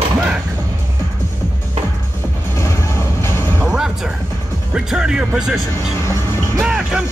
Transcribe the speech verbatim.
Back! A raptor! Return to your positions! Mac, I'm